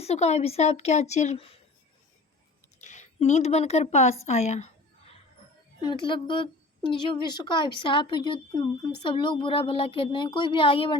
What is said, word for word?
का अभिशाप क्या चिर नींद बनकर पास आया। मतलब जो विश्व का अभिशाप है, जो सब लोग बुरा भला कहते हैं, कोई भी आगे बढ़